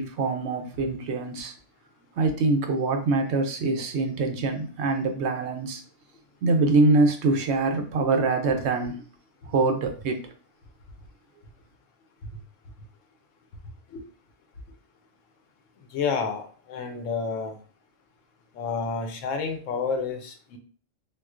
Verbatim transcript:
form of influence. I think what matters is intention and balance, the willingness to share power rather than hoard it. Yeah, and uh, uh, sharing power is